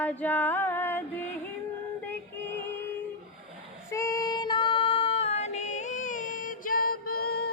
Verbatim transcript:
आजाद हिंद की सेना